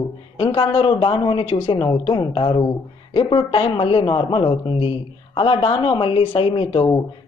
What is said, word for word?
ఇంకా అందరూ డానోని చూసి నవ్వుతూ ఉంటారు. ఇప్పుడు టైం మళ్ళీ నార్మల్ అవుతుంది. అలా డానో మళ్ళీ సైమీతో